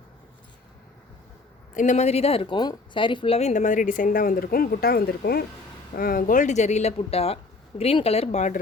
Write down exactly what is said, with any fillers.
இந்த மாதிரி தான் இருக்கும். சாரீ ஃபுல்லாகவே இந்த மாதிரி டிசைன் தான் வந்திருக்கும். புட்டா வந்திருக்கும். கோல்டு ஜரியில் புட்டா, க்ரீன் கலர் பார்டர்.